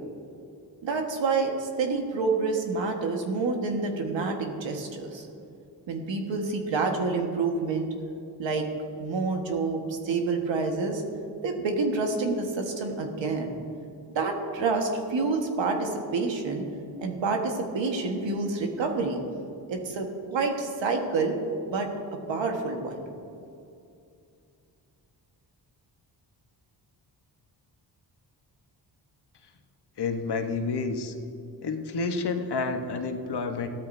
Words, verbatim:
That's why steady progress matters more than the dramatic gestures. When people see gradual improvement, like more jobs, stable prices, they begin trusting the system again. That trust fuels participation, and participation fuels recovery. It's a quite cycle, but a powerful one. In many ways, inflation and unemployment